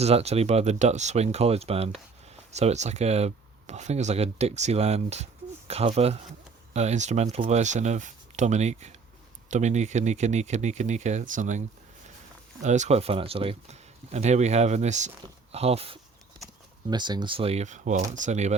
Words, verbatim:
This is actually by the Dutch Swing College Band. So it's like a, I think it's like a Dixieland cover, uh, instrumental version of Dominique. Dominica, Nika, Nika, Nika, Nika, something. Uh, it's quite fun actually. And here we have in this half missing sleeve, well, it's only about